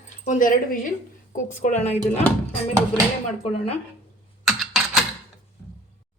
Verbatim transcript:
ಒಂದೆರಡು ವಿಜಿಲ್ ಕೂಗಿಸ್ಕೊಳ್ಳೋಣ ಇದನ್ನು. ಆಮೇಲೆ ಒಗ್ಗರಣೆ ಮಾಡ್ಕೊಳ್ಳೋಣ.